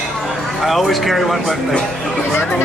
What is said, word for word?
I always carry one, but